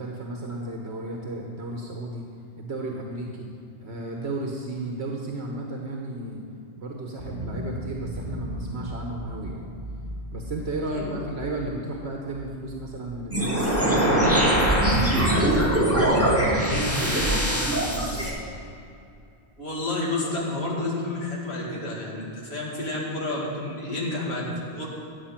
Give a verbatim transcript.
مثلا زي الدوريات الدوري السعودي، الدوري الامريكي، الدوري الصيني. الدوري الصيني عامه يعني برضه ساحب لعيبه كتير بس احنا ما بنسمعش عنهم قوي. بس انت ايه رايك بقى في اللعيبه اللي بتروح بقى تلم فلوس مثلا من والله بص لا هو برضه لازم يكون من حياته بعد كده، يعني انت فاهم في لاعب كوره ينجح بعد